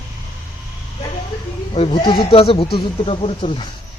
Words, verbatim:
ওই ভূত যুদ্ধ আছে, ভূত যুদ্ধটা পরে চলবে।